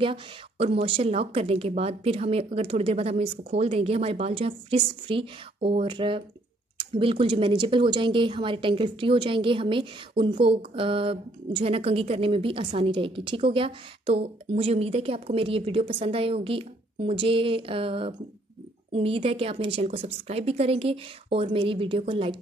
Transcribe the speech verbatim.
गया। और moisture lock करने के बाद फिर हमें अगर थोड़ी देर बाद हमें इसको खोल देंगे, हमारे बाल जो है फ्रिज फ्री और बिल्कुल जो मैनेजेबल हो जाएंगे, हमारे टेंगल फ्री हो जाएंगे, हमें उनको जो है ना कंघी करने में भी आसानी रहेगी। ठीक हो गया। तो मुझे उम्मीद है कि आपको मेरी ये वीडियो पसंद आई होगी। मुझे उम्मीद है कि आप मेरे चैनल को सब्सक्राइब भी करेंगे और मेरी वीडियो को लाइक